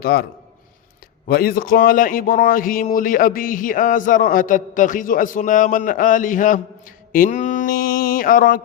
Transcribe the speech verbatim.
তার وَإِذْ قَالَ إِبْرَاهِيمُ لِأَبِيهِ آزَرَ أَتَتَّخِذُ أَصْنَامًا آلِهَةً إِنِّي أَرَاكَ